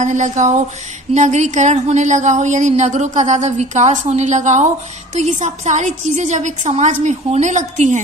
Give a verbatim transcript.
आने लगा हो, नगरीकरण होने लगा हो, यानी नगरों का ज्यादा विकास होने लगा हो, तो ये सब सारी चीजें जब एक समाज में होने लगती हैं